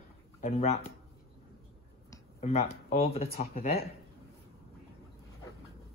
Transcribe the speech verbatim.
and wrap and wrap over the top of it.